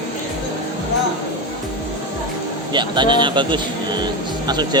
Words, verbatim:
Ya, pertanyaannya bagus. Nah, langsung jawab.